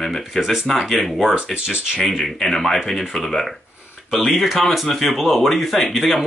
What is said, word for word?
because it's not getting worse, it's just changing, and in my opinion, for the better. But leave your comments in the field below. What do you think? Do you think I'm